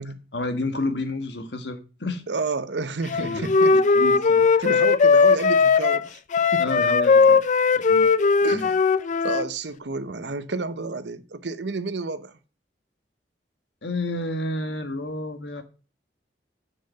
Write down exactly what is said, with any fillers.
عمل الجيم كله بري موفز وخسر. اه كده حاول كده حاول يقلد الكاو. اه سو كول مان. هنتكلم عن ده بعدين. اوكي مين مين الرابع؟ الرابع